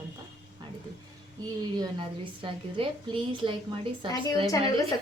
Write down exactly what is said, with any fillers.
ಅಂತ ಮಾಡಿದ್ವಿ. ಈ ವಿಡಿಯೋ ಏನಾದರೂ ಇಷ್ಟ ಆಗಿದ್ರೆ ಪ್ಲೀಸ್ ಲೈಕ್ ಮಾಡಿ, ಸಬ್ಸ್ಕ್ರೈಬ್ ಮಾಡಿ.